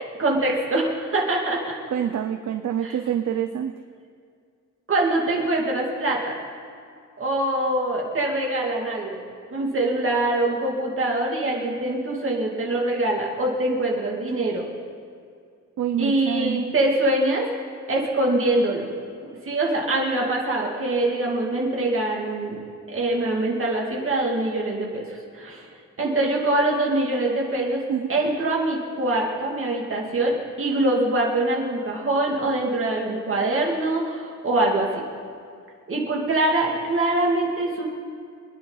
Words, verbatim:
Contexto. Cuéntame, cuéntame que sea interesante. Cuando te encuentras plata o te regalan algo, un celular o un computador y alguien en tus sueños te lo regala o te encuentras dinero Uy, y te sueñas escondiéndolo. Sí, o sea, a mí me ha pasado que, digamos, me entregan, eh, me va a aumentar la cifra de dos millones de pesos. Entonces yo cobro los dos millones de pesos, entro a mi cuarto, a mi habitación y los guardo en algún cajón o dentro de algún cuaderno o algo así. Y pues clara, claramente su